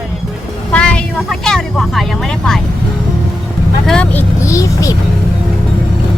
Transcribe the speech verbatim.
ไปวัดพระแก้วดีกว่าค่ะยังไม่ได้ไปมาเพิ่มอีกยี่สิบ